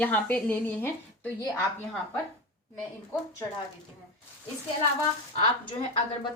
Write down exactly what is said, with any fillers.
यहाँ पे ले लिए हैं, तो ये आप यहाँ पर मैं इनको चढ़ा देती हूँ। इसके अलावा आप जो है अगरबत्ती